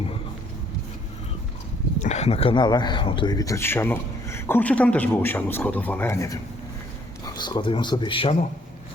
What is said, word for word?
na kanale. O, tutaj widać siano. Kurczę, tam też było siano składowane, ja nie wiem. Składają sobie siano.